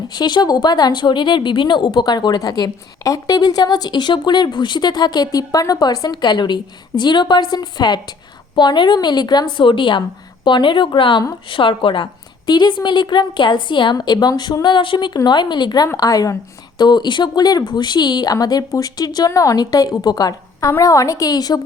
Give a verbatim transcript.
সেসব উপাদান শরীরের বিভিন্ন উপকার করে থাকে। এক টেবিল চামচ ইসবগুলের ভুসিতে থাকে তিপ্পান্ন percent calorie, zero percent fat, পনেরো মিলিগ্রাম সোডিয়াম, পনেরো গ্রাম শর্করা, তিরিশ মিলিগ্রাম ক্যালসিয়াম এবং শূন্য দশমিক নয় মিলিগ্রাম আয়রন। তো ইসবগুলের ভুসি আমাদের পুষ্টির জন্য অনেকটাই উপকার। আমরা অনেকে ইসব